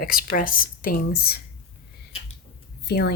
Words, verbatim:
express things, feelings.